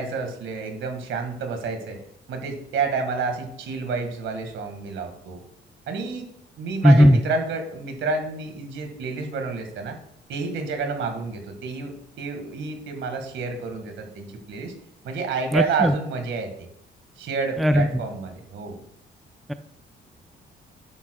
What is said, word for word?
असले एकदम शांत बसायचंय. मग ते त्या टायमाला असे चिल वाइब्सवाले सॉन्ग मी लावतो आणि मी हं, माझ्या हं. मित्रांकड मित्रांनी जे प्लेलिस्ट बनवले असते ना, तेही त्यांच्याकडनं मागवून घेतो. तेही तेही ते मला शेअर करून देतात त्यांची प्लेलिस्ट. म्हणजे ऐकायला अच्छा. अजून मजा येते शेअर्ड अरे वाह! प्लॅटफॉर्ममध्ये. हो.